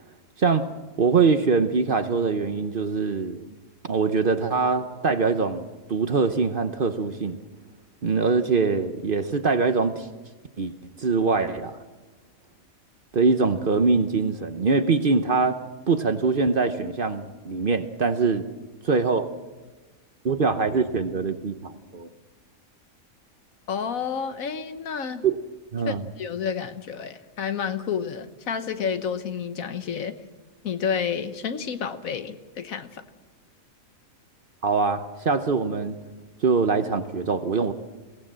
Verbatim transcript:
像我会选皮卡丘的原因就是，我觉得它代表一种独特性和特殊性，嗯，而且也是代表一种体制外呀的一种革命精神，因为毕竟它不曾出现在选项里面，但是最后主角还是选择了皮卡丘。哦，哎，那确实嗯，有这个感觉，哎，还蛮酷的。下次可以多听你讲一些你对神奇宝贝的看法。好啊，下次我们就来一场决斗，我用我